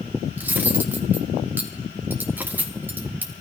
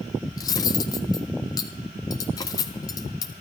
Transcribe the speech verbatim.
(no speech)